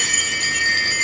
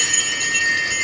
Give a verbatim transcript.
(no speech)